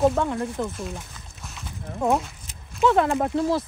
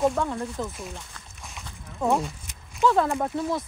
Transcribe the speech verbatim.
ko banga no tito sola oh po za na bat no mo